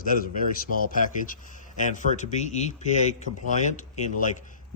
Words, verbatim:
That is a very small package, and for it to be E P A compliant in like